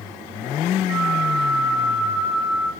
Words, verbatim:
(no speech)